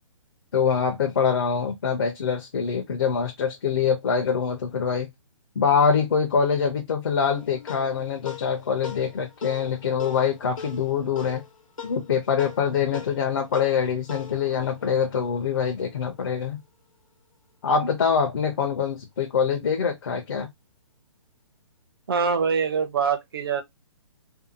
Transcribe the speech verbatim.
तो वहाँ पे पढ़ रहा हूँ अपना बैचलर्स के लिए। फिर जब मास्टर्स के लिए अप्लाई करूँगा तो फिर भाई बाहर ही कोई कॉलेज, अभी तो फिलहाल देखा है मैंने, दो चार कॉलेज देख रखे हैं, लेकिन वो भाई काफ़ी दूर दूर है। वो पेपर वेपर देने तो जाना पड़ेगा, एडमिशन के लिए जाना पड़ेगा, तो वो भी भाई देखना पड़ेगा। आप बताओ, आपने कौन कौन कोई कॉलेज देख रखा है क्या? हाँ भाई, अगर बात की जाए